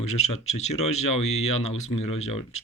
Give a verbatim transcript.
Mojżesza trzeci rozdział i Jana ósmy rozdział